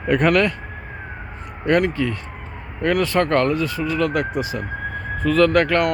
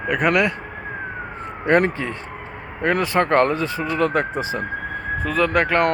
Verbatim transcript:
এখানে এখানে কি এখানে সকাল, যে সূর্যটা দেখতেছেন, সূর্য দেখলাম